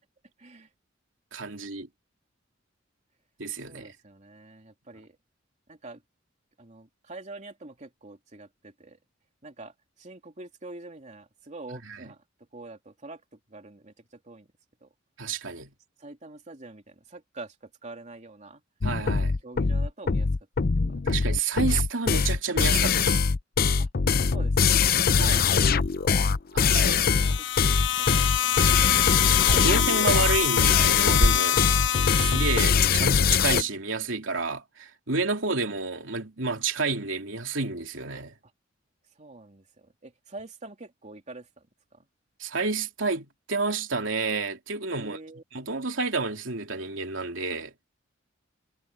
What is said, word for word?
感じですよね。そうですよね。やっぱり、なんか、あの、会場によっても結構違ってて、なんか、新国立競技場みたいな、すごい大きはい。なところだとトラックとかがあるんでめちゃくちゃ遠いんですけど、確かに。埼玉スタジアムみたいなサッカーしか使われないようなはいはい。競技場だと見やすかったりとか。確かにサイスターめちゃくちゃ見やすかったです。あ、そうですよね。はい。あの、ゲーセンが悪いんですけど、でも、すげえちゃんと近いし見やすいから、上の方でも、ま、まあ近いんで見やすいんですよね。あ、そうなんですよ。え、サイスタも結構行かれてたんですか？サイスタ行ってましたね。っていうのも、えー、もともと埼玉に住んでた人間なんで、